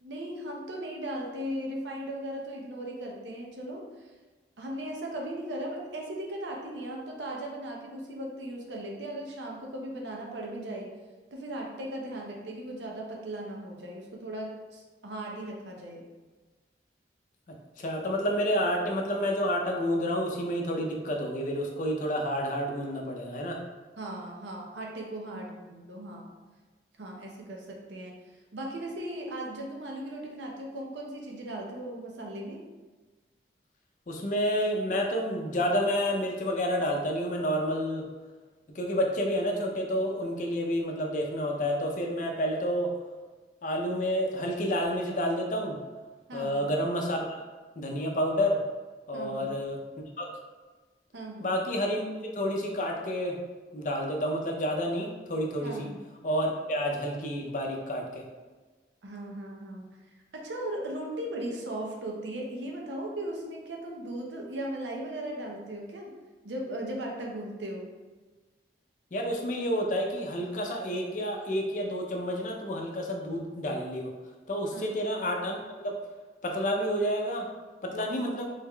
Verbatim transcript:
नहीं, हम तो नहीं डालते, रिफाइंड वगैरह तो इग्नोर ही करते हैं, चलो। हमने ऐसा कभी नहीं करा, बट ऐसी दिक्कत आती नहीं है, हम तो ताज़ा बना के उसी वक्त यूज़ कर लेते हैं। अगर शाम को कभी बनाना पड़ भी जाए तो फिर आटे का ध्यान रखते हैं कि वो ज़्यादा पतला ना हो जाए, उसको थोड़ा हार्ड ही रखा जाए। अच्छा, तो मतलब मेरे आटे मतलब मैं जो आटा गूंद रहा हूँ उसी में ही थोड़ी दिक्कत होगी, फिर उसको ही थोड़ा हार्ड हार्ड गूंदना पड़ेगा, है ना? हाँ हाँ, आटे को हार्ड गूंद लो, हाँ। हाँ, ऐसे कर सकते हैं। बाकी वैसे आज जब तुम आलू की रोटी बनाते हो, कौन कौन सी चीज़ें डालते हो मसाले में? उसमें मैं तो ज़्यादा मैं मिर्च वगैरह डालता नहीं हूँ, मैं नॉर्मल, क्योंकि बच्चे भी हैं ना छोटे, तो उनके लिए भी मतलब देखना होता है, तो फिर मैं पहले तो आलू में हल्की लाल मिर्च डाल देता हूँ, अ, हाँ गरम मसाला, धनिया पाउडर हाँ और नमक। हाँ बाकी हरी मिर्च थोड़ी सी काट के डाल देता हूँ, मतलब ज़्यादा नहीं, थोड़ी थोड़ी सी। हाँ और प्याज हल्की बारीक काट के। हाँ हाँ हाँ। अच्छा, और रोटी बड़ी सॉफ्ट होती है, ये बताओ कि उसमें क्या तुम दूध या मलाई वगैरह डालते हो क्या, जब जब आटा गूंथते हो? यार उसमें ये होता है कि हल्का सा एक या एक या दो चम्मच ना तो हल्का सा दूध डाल लियो, तो उससे हाँ तेरा आटा मतलब पतला भी हो जाएगा। पतला नहीं मतलब